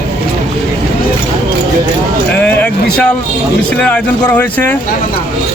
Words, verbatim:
এক বিশাল মিছিলের আয়োজন করা হয়েছে।